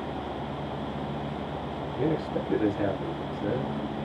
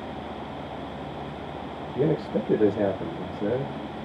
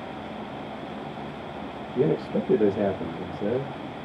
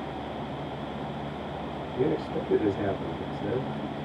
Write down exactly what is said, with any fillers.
The unexpected has happened, he said.